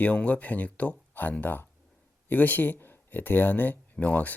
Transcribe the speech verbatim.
이온과 편익도 안다. 이것이 대안의 명확성